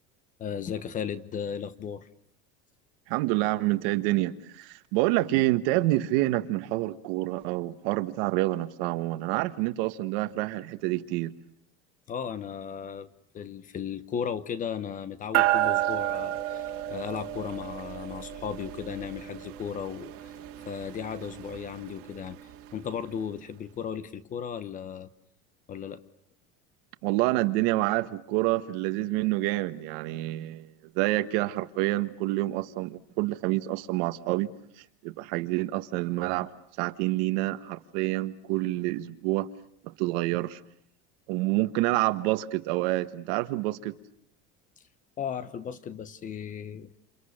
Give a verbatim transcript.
آه، ازيك يا خالد؟ آه، ايه الاخبار؟ الحمد لله يا عم، انت ايه الدنيا؟ بقول لك ايه، انت يا ابني فينك من حوار الكوره او الحوار بتاع الرياضه نفسها عموما؟ انا عارف ان انت اصلا دماغك رايح الحته دي كتير. اه انا في ال- في الكوره وكده، انا متعود كل اسبوع آه، العب كوره مع مع صحابي وكده، نعمل حجز كوره و... فدي عاده اسبوعيه عندي وكده يعني. وانت برضو بتحب الكوره وليك في الكوره ولا ولا لا؟ والله انا الدنيا معايا في الكوره في اللذيذ منه جامد يعني. زيك كده حرفيا كل يوم اصلا، كل خميس اصلا مع اصحابي بيبقى حاجزين اصلا الملعب ساعتين لينا حرفيا كل اسبوع، ما بتتغيرش. وممكن العب باسكت اوقات، انت عارف الباسكت؟ اه، عارف الباسكت، بس